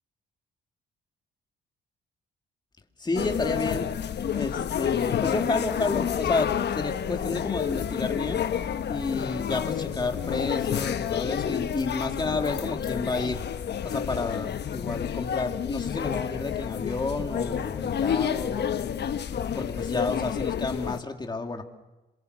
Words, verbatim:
Sí, estaría bien. Este, pues yo jalo, jalo. O sea, sería cuestión de como de investigar bien y ya pues checar precios y todo eso. Y, y más que nada ver como quién va a ir. O sea, para igual comprar. No sé si nos vamos a ir de que en avión o ya. Porque pues ya, o sea, si nos queda más retirado, bueno.